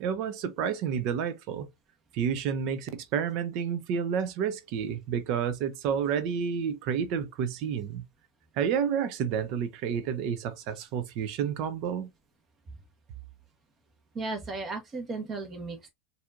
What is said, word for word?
It was surprisingly delightful. Fusion makes experimenting feel less risky because it's already creative cuisine. Have you ever accidentally created a successful fusion combo? Yes, I accidentally mixed